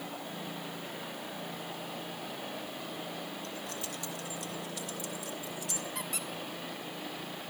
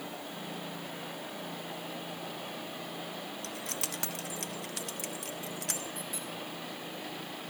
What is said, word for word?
(no speech)